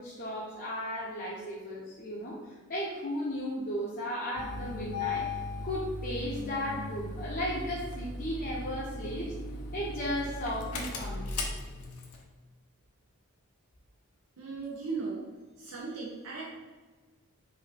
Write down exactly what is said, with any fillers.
stops are lifesavers, you know. Like, who knew dosa at the midnight could taste that good? Like, the city never sleeps, it just softens on you. Mm, you know, something I